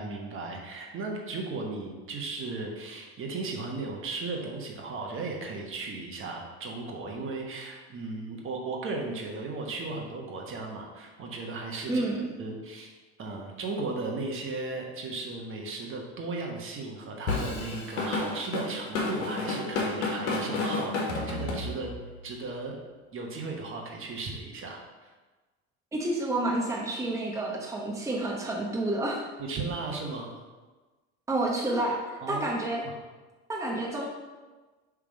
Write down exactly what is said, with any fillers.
明白。那如果你就是也挺喜欢那种吃的东西的话，我觉得也可以去一下中国，因为嗯，我我个人觉得，因为我去过很多国家嘛，我觉得还是就嗯。是呃，中国的那些就是美食的多样性和它的那个好吃的程度，还是可以还挺好的，我觉得值得值得有机会的话可以去试一下。诶，其实我蛮想去那个重庆和成都的。你吃辣是吗？哦，我吃辣，但感觉哦，但感觉中